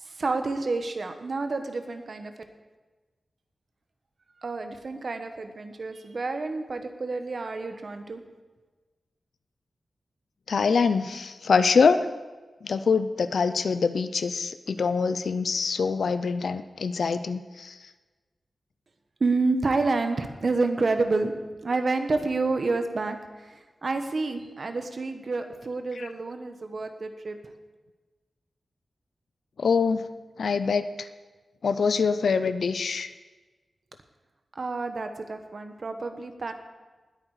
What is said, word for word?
Southeast Asia. Now that's a different kind of it. A different kind of adventures. Where in particularly are you drawn to? Thailand, for sure. The food, the culture, the beaches, it all seems so vibrant and exciting. Mm, Thailand is incredible. I went a few years back. I see. And the street gr- food is alone is worth the trip. Oh, I bet. What was your favorite dish? Ah, that's a tough one. Probably pad.